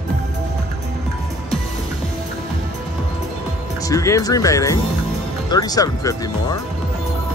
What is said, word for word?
Two games remaining, thirty-seven fifty more.